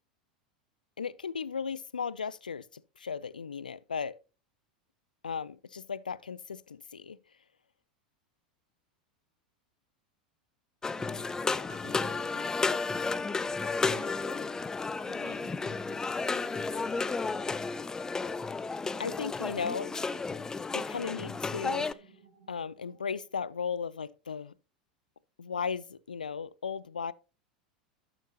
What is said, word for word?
And it can be really small gestures to show that you mean it, but, um, it's just like that consistency. I think, you know, you kinda need to, um, embrace that role of, like, the wise, you know, old wi